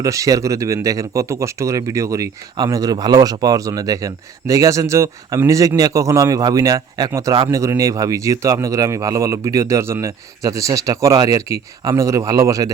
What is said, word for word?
ভিডিওটা শেয়ার করে দিবেন। দেখেন কত কষ্ট করে ভিডিও করি আপনাদের ভালোবাসা পাওয়ার জন্য। দেখেন দেখে আছেন যে আমি নিজেকে নিয়ে কখনো আমি ভাবি না, একমাত্র আপনি করে নিয়েই ভাবি, যেহেতু আপনি করে আমি ভালো ভালো ভিডিও দেওয়ার জন্য যাতে চেষ্টা করা হয় আর কি, আপনি করে ভালোবাসায়